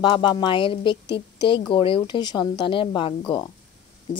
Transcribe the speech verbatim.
বাবা মায়ের ব্যক্তিত্বে গড়ে ওঠে সন্তানের ভাগ্য।